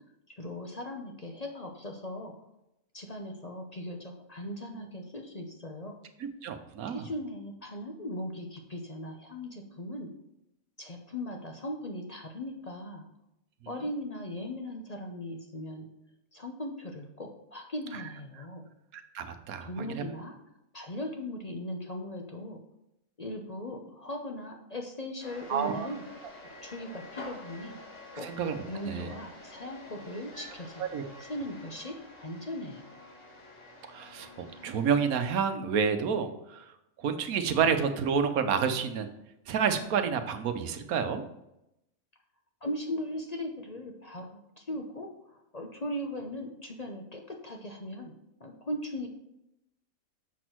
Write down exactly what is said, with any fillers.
주로 사람에게 해가 없어서 집안에서 비교적 안전하게 쓸 수 있어요. 특별히 문제는 이 없구나. 중에 파는 모기 기피제나 향 제품은 제품마다 성분이 다르니까 음. 어린이나 예민한 사람이 있으면 성분표를 꼭 확인해야 해요. 맞다, 맞다. 확인해 동물이나 반려동물이 있는 경우에도 일부 허브나 에센셜 아. 오일은 주의가 필요하니 그 꼭 생각을 못 했네. 용도와 사용법을 지켜서 쓰는 것이 안전해요. 어 조명이나 향 외에도 곤충이 집안에 더 들어오는 걸 막을 수 있는 생활 습관이나 방법이 있을까요? 음식물 쓰레기를 바로 치우고 어, 조리 후에는 주변을 깨끗하게 하면 어, 곤충이